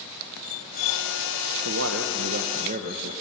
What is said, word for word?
Water, you got some nervous.